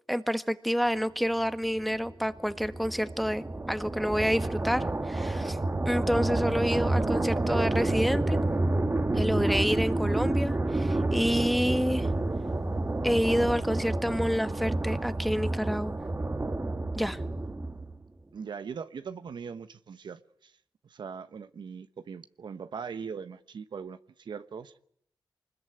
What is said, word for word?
en perspectiva de no quiero dar mi dinero para cualquier concierto de algo que no voy a disfrutar. Entonces solo he ido al concierto de Residente, y logré ir en Colombia, y he ido al concierto de Mon Laferte aquí en Nicaragua. Ya. Ya, yo, yo tampoco no he ido a muchos conciertos. O sea, bueno, mi, con mi, con mi papá he ido de más chico a algunos conciertos,